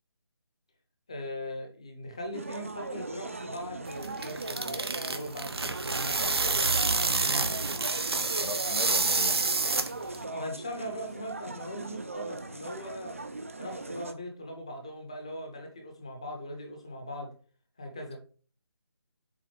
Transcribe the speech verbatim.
آه نخلي فيه فترة راحة هنشغل بقى هو بين الطلاب وبعضهم بقى، اللي هو بنات يرقصوا مع بعض ولاد يرقصوا مع بعض هكذا.